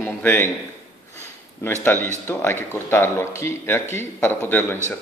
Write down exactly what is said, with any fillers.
Como ven, no está listo, hay que cortarlo aquí y aquí para poderlo insertar.